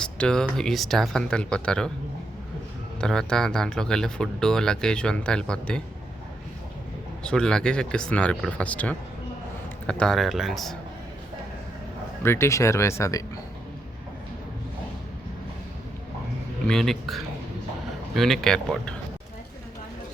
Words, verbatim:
First ఈ staff అంతా వెళ్ళిపోతారు. తర్వాత దాంట్లోకి వెళ్ళి ఫుడ్ లగేజ్ అంతా వెళ్ళిపోద్ది. చూడు లగేజ్ ఎక్కిస్తున్నారు ఇప్పుడు. First Qatar airlines, British Airways, అది మ్యూనిక్ మ్యూనిక్ ఎయిర్పోర్ట్.